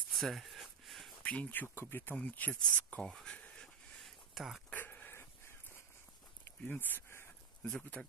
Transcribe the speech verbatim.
matce, pięciu kobietom dziecko. Tak. Więc zrobię tak,